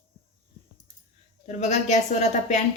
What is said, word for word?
तर बघा गॅसवर आता पॅन